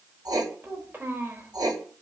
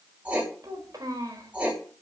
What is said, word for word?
Super.